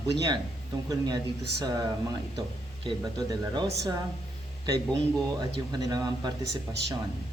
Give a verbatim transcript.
bunyag tungkol nga dito sa mga ito, kay Bato de la Rosa, kay Bongo at yung kanilang partisipasyon